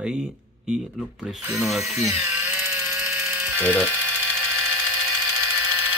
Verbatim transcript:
ahí y lo presiono aquí. Espera.